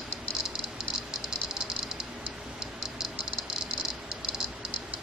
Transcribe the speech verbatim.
(no speech)